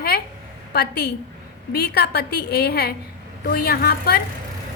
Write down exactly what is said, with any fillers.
है पति, बी का पति ए है, तो यहाँ पर